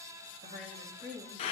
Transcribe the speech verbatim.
Behind the screen.